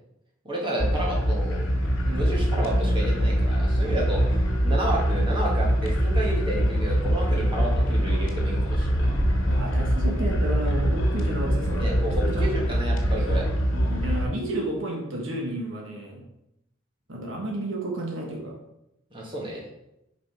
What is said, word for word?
俺からparapatto invece parapattoしか入れてないから、そういう意味だとなな枠、なな枠あってさんかい入れたらいいけど、この枠でparapattoきゅう入れてもいいかもしれない。ああ、大切ってやったらごじゅうのつね、ごじゅうかな、やっぱりこれ。いや、にじゅうごポイントじゅうにんはね、なんだろう、あんまり魅力を感じないというか。あ、そうね。